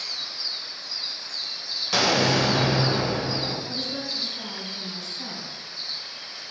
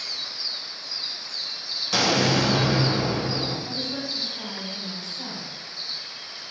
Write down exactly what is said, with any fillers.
I was about to decide for myself.